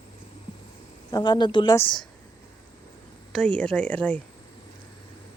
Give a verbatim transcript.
Ang ano dulas. Tay, aray, aray.